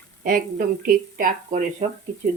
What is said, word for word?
একদম ঠিকঠাক করে সব কিছু